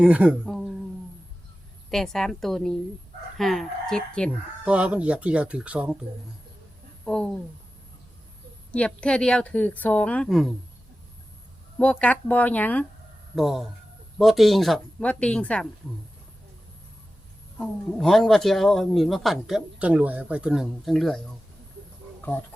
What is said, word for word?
โอ้แต่สามตัวนี้ห้าเจ็ดเจ็ดเพราะมันเหยียบที่เดียวถือสองตัวโอ้เหยียบเท่าเดียวถือสองอืมบ่กัดบ่หยังบ่บ่ติงซ้ำบ่ติงซ้ำอืมฮ้อนว่าสิเอามีดมาฟันจังรวยไปตัวหนึ่งจังเลื่อยเอากอด